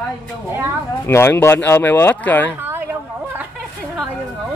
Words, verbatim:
Ngồi bên ôm eo ếch coi. Thôi vô ngủ hả? Thôi vô ngủ.